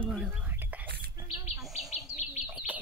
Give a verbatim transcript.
বড় বড় গাছ।